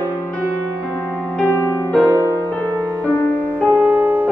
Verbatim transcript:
(no speech)